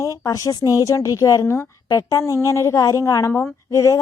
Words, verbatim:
വർഷ സ്നേഹിച്ചുകൊണ്ടിരിക്കുമായിരുന്നു. പെട്ടെന്ന് ഇങ്ങനൊരു കാര്യം കാണുമ്പം വിവേക്